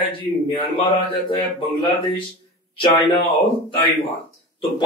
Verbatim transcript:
जी Myanmar आ जाता है, Bangladesh, China और ताइवान। तो